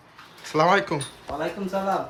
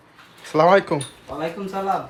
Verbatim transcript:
আসসালামু আলাইকুম। ওয়ালাইকুম সালাম।